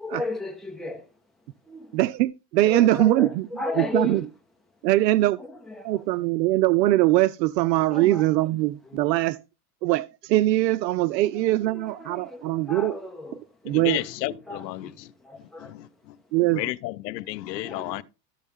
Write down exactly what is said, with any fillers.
What is it you get? They they end up winning. They end up from they end up winning the West for some odd reasons. Almost the last what ten years, almost eight years now. I don't I don't get it. They've been a suck for the longest. Yes. Raiders have never been good. All on.